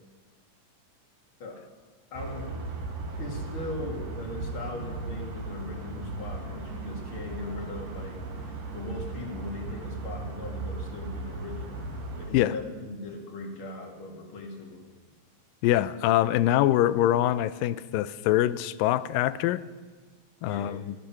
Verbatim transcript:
Uh, I, it's still a nostalgic thing for the original spot, but you just can't get rid of, like, for most people, when they think of Spot, they're gonna still be the original. Like, yeah. Did a great job of replacing him. Yeah, um, and now we're we're on, I think, the third Spock actor. Um,